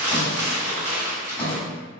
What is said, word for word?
(no speech)